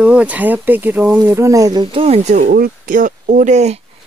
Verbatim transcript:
또 자엽배기롱 이런 아이들도 이제 올, 올해